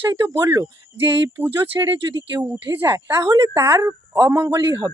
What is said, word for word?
মশাই তো বললো যে এই পুজো ছেড়ে যদি কেউ উঠে যায় তাহলে তার অমঙ্গলই হবে।